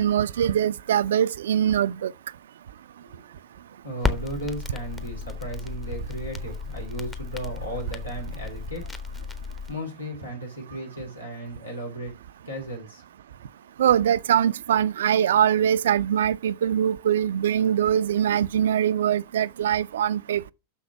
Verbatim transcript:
Mostly just doubles in notebook. Uh, doodles can be surprisingly creative. I used to draw all the time as a kid, mostly fantasy creatures and elaborate castles. Oh, that sounds fun. I always admire people who could bring those imaginary worlds that life on paper.